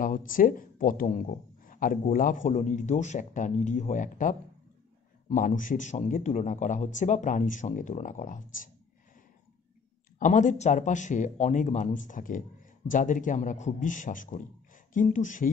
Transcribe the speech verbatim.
হচ্ছে পতঙ্গ, আর গোলাপ হলো নির্দোষ একটা নিরীহ একটা মানুষের সঙ্গে তুলনা করা হচ্ছে বা প্রাণীর সঙ্গে তুলনা করা হচ্ছে। আমাদের চারপাশে অনেক মানুষ থাকে যাদেরকে আমরা খুব বিশ্বাস করি, কিন্তু সেই